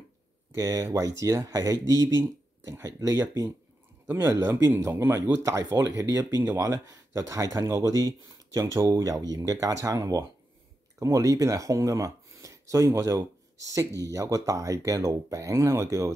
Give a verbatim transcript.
嘅位置咧係喺呢邊定係呢一邊？咁因為兩邊唔同噶嘛，如果大火力喺呢一邊嘅話咧，就太近我嗰啲醬醋油鹽嘅架撐啦喎。咁我呢邊係空噶嘛，所以我就適宜有個大嘅爐餅啦，我叫做